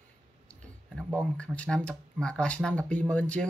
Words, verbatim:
น้องบองชนะแต่มากลายชนะแต่ปีเมินเชียง